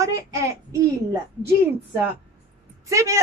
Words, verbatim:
È il jeans semi